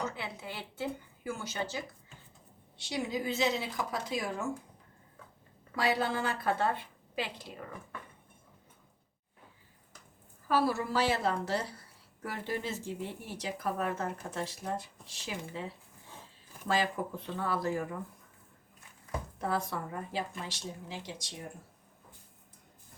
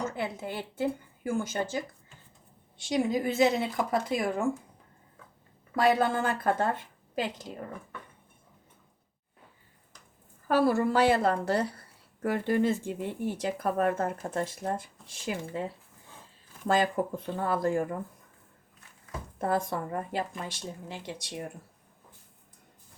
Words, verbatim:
elde ettim. Yumuşacık. Şimdi üzerini kapatıyorum. Mayalanana kadar bekliyorum. Hamurum mayalandı. Gördüğünüz gibi iyice kabardı arkadaşlar. Şimdi maya kokusunu alıyorum. Daha sonra yapma işlemine geçiyorum.